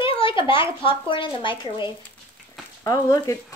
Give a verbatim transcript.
We have like a bag of popcorn in the microwave. Oh, look, it